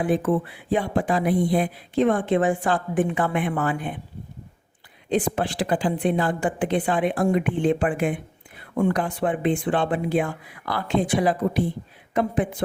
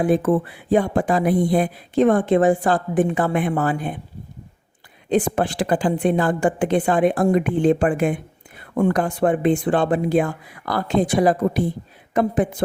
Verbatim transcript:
वाले को यह पता नहीं है कि वह केवल सात दिन का मेहमान है। इस स्पष्ट कथन से नागदत्त के सारे अंग ढीले पड़ गए। उनका स्वर बेसुरा बन गया, आंखें छलक उठी, कंपित